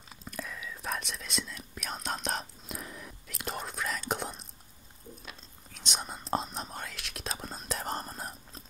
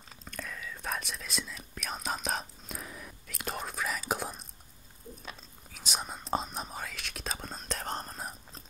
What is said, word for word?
e, felsefesini, bir yandan da Viktor Frankl'ın İnsanın Anlam Arayışı kitabının devamını